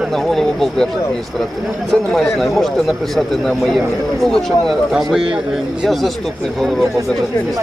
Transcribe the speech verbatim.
На голову облдержадміністрації. Це немає знаю. Можете написати на моє ім'я. Ну, лучше на... А ви... Я заступник голови облдержадміністрації.